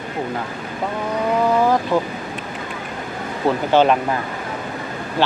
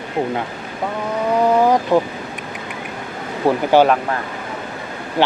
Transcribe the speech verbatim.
ปูนนะป๊อดโถปูนเขาเจ้าลังมาก